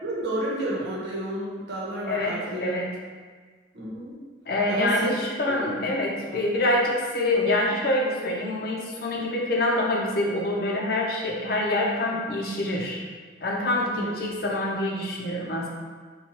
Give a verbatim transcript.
Evet, doğru biliyorum. Orada yoğun dağlar var, Evet, evet. Artvin'in. Hı hı. Eee, Daha yani serin şu değil an mi? evet, bi birazcık serin. Yani şöyle söyleyeyim, mayıs sonu gibi falan daha güzel olur. Böyle her şey her yer tam yeşerir. Yani tam gidilecek zaman diye düşünüyorum aslında.